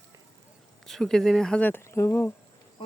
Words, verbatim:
সুখে জেনে হাজার থাকলে হবো।